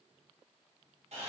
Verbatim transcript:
(no speech)